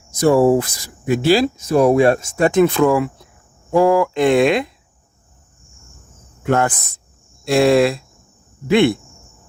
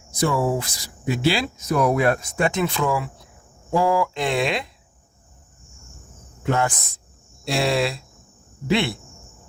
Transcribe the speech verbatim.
So begin. So we are starting from O A plus A B.